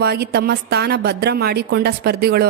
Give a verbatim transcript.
ವಾಗಿ ತಮ್ಮ ಸ್ಥಾನ ಭದ್ರ ಮಾಡಿಕೊಂಡ ಸ್ಪರ್ಧಿಗಳು